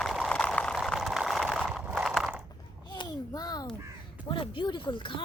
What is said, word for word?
Hey, wow, what a beautiful car.